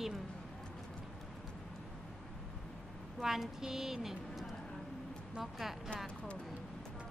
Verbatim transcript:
พิมพ์วันที่หนึ่งมกราคม